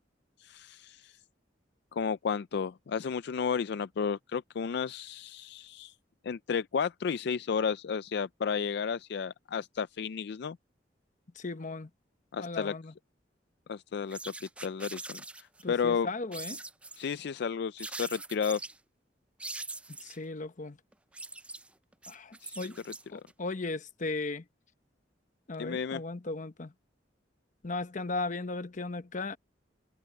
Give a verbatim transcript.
¿Como cuánto? Hace mucho no voy a Arizona, pero creo que unas entre cuatro y seis horas hacia para llegar hacia hasta Phoenix, ¿no? Simón, a Hasta la la onda. hasta la capital de Arizona. Pues sí es Pero algo, ¿eh? sí, sí es algo, sí está retirado, Sí, loco. sí Oye, está retirado. oye, este... A Dime, ver, dime. aguanta, aguanta. No, es que andaba viendo a ver qué onda acá.